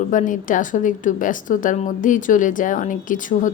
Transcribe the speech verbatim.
কোরবানিটা আসলে একটু ব্যস্ততার মধ্যেই চলে যায়, অনেক কিছু